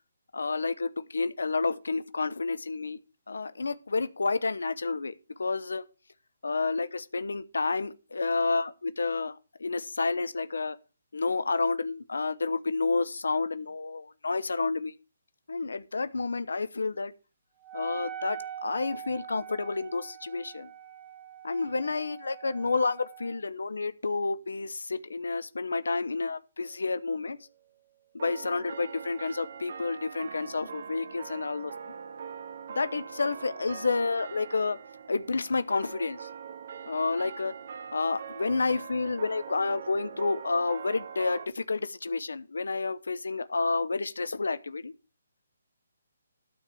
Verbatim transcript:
uh, like uh, to gain a lot of kin- confidence in me uh, in a very quiet and natural way, because uh, uh, like uh, spending time uh, with a in a silence, like a no around, uh, there would be no sound and no noise around me, and at that moment I feel that uh, that I feel comfortable in those situations. And when I like I no longer feel the no need to be sit in a spend my time in a busier moments by surrounded by different kinds of people, different kinds of vehicles and all those things, that itself is a like a it builds my confidence. uh, like uh, uh, when I feel when I am going through a very d- difficult situation, when I am facing a very stressful activity,